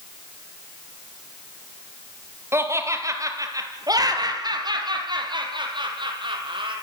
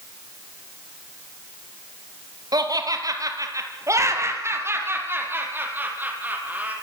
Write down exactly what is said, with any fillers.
(no speech)